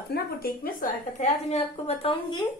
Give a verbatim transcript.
अपना बुटीक में स्वागत है। आज मैं आपको बताऊंगी